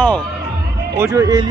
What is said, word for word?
Ó, hoje ele